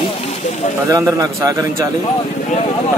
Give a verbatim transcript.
ప్రజలందరూ నాకు సహకరించాలి.